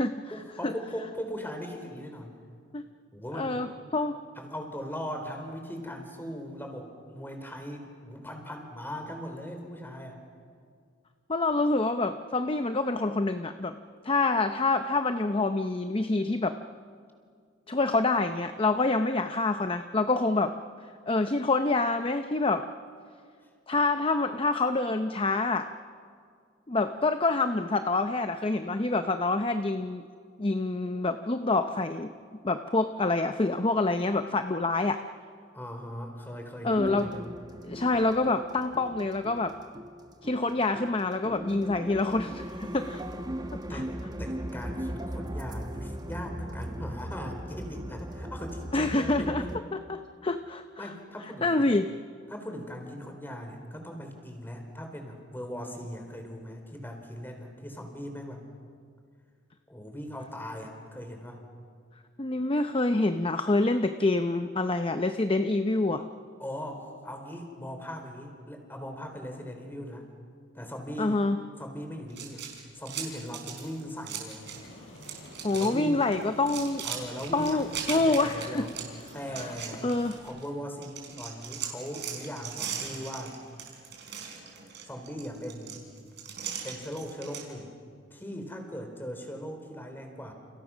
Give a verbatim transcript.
เพราะพวกพวกพวกผู้ชายไม่คิดอย่างนี้แน่นอนโหเอมันอเพราะทั้งเอาตัวรอดทั้งวิธีการสู้ระบบมวยไทยพันพันมากันหมดเลยผู้ชายอ่ะเพราะเรารู้สึกว่าแบบซอมบี้มันก็เป็นคนคนหนึ่งอะแบบถ้าถ้าถ้ามันยังพอมีวิธีที่แบบช่วยเขาได้อย่างเงี้ยเราก็ยังไม่อยากฆ่าเขานะเราก็คงแบบเออคิดค้นยาไหมที่แบบถ้าถ้าถ้าเขาเดินช้าอะแบบก็ก็ทำเหมือนสัตวแพทย์อะเคยเห็นว่าที่แบบสัตวแพทย์ยิงยิงแบบลูกดอกใส่แบบพวกอะไรอะเสือพวกอะไรเงี้ยแบบสัตว์ดุร้ายอะอ่าฮะเคยเคยเออเราดูอยู่ใช่แล้วก็แบบตั้งป้อมเลยแล้วก็แบบคิดค้นยาขึ้นมาแล้วก็แบบยิงใส่ทีละคน แต่แต่การคิดค้นยายากกับการหาอาหารกินอีกนะเอาจริงๆไม่ถ้าพูดถึงนั่นสิถ้าพูดถึงการคิดค้นยาเนี่ยก็ต้องไปอิงแล้วถ้าเป็นแบบเวอร์วอร์ซีอ่ะเคยดูไหมที่แบบพีเล่นอ่ะที่ซอมบี้แม่งแบบโอ้วิ่งเอาตายอ่ะเคยเห็นป่ะอันนี้ไม่เคยเห็นนะเคยเล่นแต่เกมอะไรอะ Resident Evil อะอ๋อเอางี้มองภาพอย่างนี้เอามองภาพเป็น Resident Evil นะแต่ซอมบี้อ่าฮะซอมบี้ไม่อยู่นิ่งๆซอมบี้เห็นเราปุ๊บวิ่งใส่เลยโหแล้ววิ่งวิ่งไหลก็ต้องเออแล้วต้องวิ่งสู้อะใส่เลยแต่เออของ World War ซีตอนนี้เขานิยามซอมบี้ว่าซอมบี้อ่ะเป็นเป็นเชื้อโรคเชื้อโรคหนึ่งที่ถ้าเกิดเจอเชื้อโรคที่ร้ายแรงกว่า